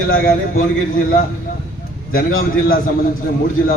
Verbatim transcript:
జిల్లా కానీ భువనగిరి జిల్లా, జనగామ జిల్లా సంబంధించిన మూడు జిల్లా